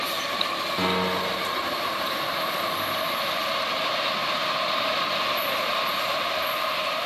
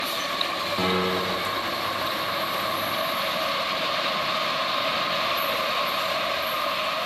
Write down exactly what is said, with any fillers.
(no speech)